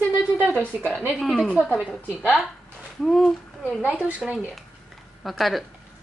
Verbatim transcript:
鮮のうちに食べてほしいからね。できるだけ今日食べてほしいんだ。うん。ね、泣いてほしくないんだよ。わかる。